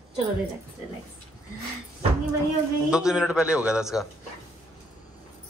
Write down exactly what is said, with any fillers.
चलो relax relax. कितनी बड़ी हो गई? दो तीन मिनट पहले हो गया था इसका।